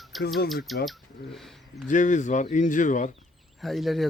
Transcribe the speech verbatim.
Kızılcık var, ceviz var, incir var. Ha, ileriye